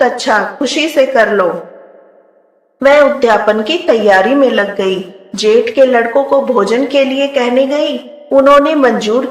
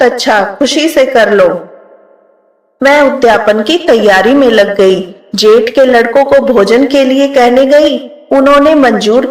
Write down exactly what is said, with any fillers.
अच्छा, खुशी से कर लो। वह उद्यापन की तैयारी में लग गई। जेठ के लड़कों को भोजन के लिए कहने गई। उन्होंने मंजूर